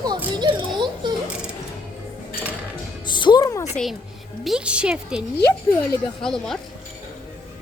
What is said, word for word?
Abi ne oldu? Sormasayım. Big Chef'te niye böyle bir halı var?